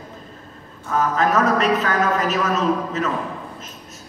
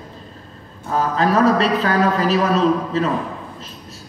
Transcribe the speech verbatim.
Uh, I'm not a big fan of anyone who, you know,